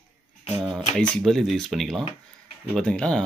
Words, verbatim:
IC பதில் இது use பண்ணிக்கலாம். இது பார்த்திங்கன்னா